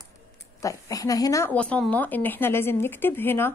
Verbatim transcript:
طيب احنا هنا وصلنا ان احنا لازم نكتب هنا